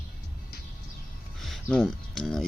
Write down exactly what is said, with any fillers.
Ну,